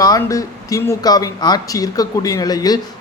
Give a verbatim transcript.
ஆண்டு திமுகவின் ஆட்சி இருக்கக்கூடிய நிலையில்